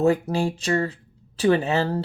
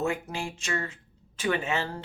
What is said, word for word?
Stoic nature to an end.